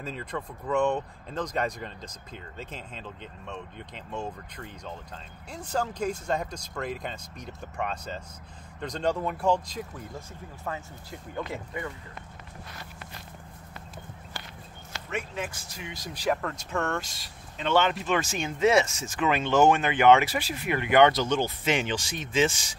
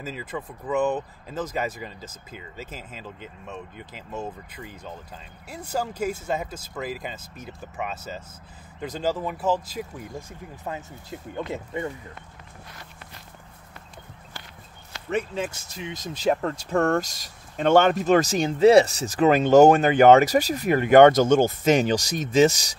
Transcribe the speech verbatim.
and then your turf will grow, and those guys are going to disappear. They can't handle getting mowed. You can't mow over trees all the time. In some cases, I have to spray to kind of speed up the process. There's another one called chickweed. Let's see if we can find some chickweed. Okay, there we go. Right next to some shepherd's purse. And a lot of people are seeing this. It's growing low in their yard, especially if your yard's a little thin. You'll see this